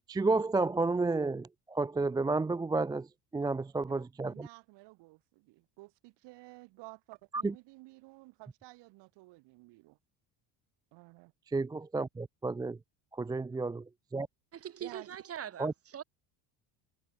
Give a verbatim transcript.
چی گفتم خانم خاطره؟ به من بگو بعد از این همه سال بازی کردم. نقمه رو گفتی گفتی که گادفادر رو میدیم بیرون، خب شاید ناتو بدیم بیرون. آره چی گفتم؟ گادفادر کجا این دیالوگ زد؟ من که کیکت نکردم. شد